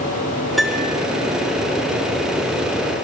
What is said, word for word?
(no speech)